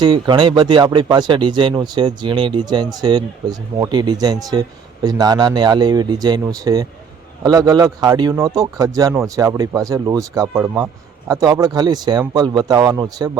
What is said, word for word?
પછી ઘણી બધી આપણી પાસે ડિઝાઇનો છે, ઝીણી ડિઝાઇન છે, પછી મોટી ડિઝાઇન છે, પછી નાનાને આલે એવી ડિઝાઇનો છે. અલગ અલગ સાડીઓનો તો ખજાનો છે આપણી પાસે લૂઝ કાપડમાં. આ તો આપણે ખાલી સેમ્પલ બતાવવાનું છે.